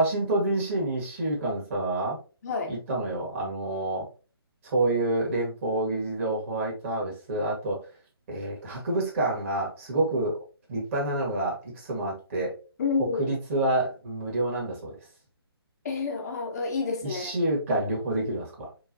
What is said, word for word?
ワシントン ディーシー にいっしゅうかんさ、はい。行ったのよ。あの、そういう連邦議事堂、ホワイトハウス、あと、えーと、博物館がすごく立派なのがいくつもあって、うん。国立は無料なんだそうです。えー、あ、あいいです1ね。週間旅行できるんですか